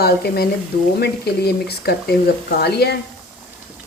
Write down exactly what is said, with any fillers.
डाल के मैंने दो मिनट के लिए मिक्स करते हुए पका लिया है।